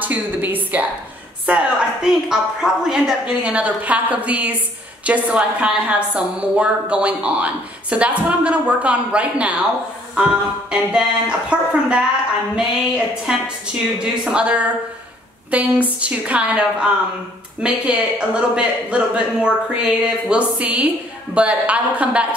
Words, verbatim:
to the B-Scap. So I think I'll probably end up getting another pack of these just so I kind of have some more going on. So that's what I'm gonna work on right now. Um, and then apart from that, I may attempt to do some other things to kind of um, make it a little bit, little bit more creative. We'll see, but I will come back